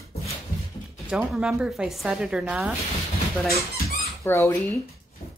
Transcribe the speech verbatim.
don't remember if I said it or not, but I, Brody,